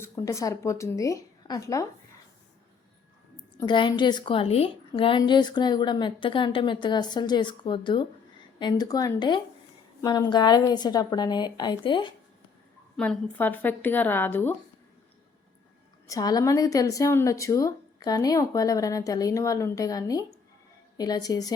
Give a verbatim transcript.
చూసుకుంటే సరిపోతుంది. అట్లా గ్రైండ్ చేసుకోవాలి. గ్రైండ్ చేసుకునేది కూడా మెత్తగా అంటే మెత్తగా అస్సలు చేసుకోవద్దు. ఎందుకు అంటే మనం గారె వేసేటప్పుడు అనే అయితే మనకు పర్ఫెక్ట్గా రాదు. చాలామందికి తెలిసే ఉండొచ్చు, కానీ ఒకవేళ ఎవరైనా తెలియని వాళ్ళు ఉంటే కానీ ఇలా చేసే